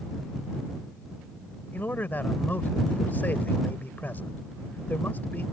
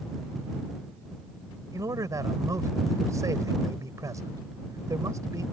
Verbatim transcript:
In order that a motive of saving may be present, there must be